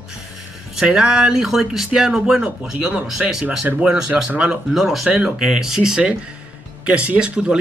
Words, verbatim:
¿Será el hijo de Cristiano bueno? Pues yo no lo sé, si va a ser bueno, si va a ser malo, no lo sé. Lo que sí sé, que si es futbolista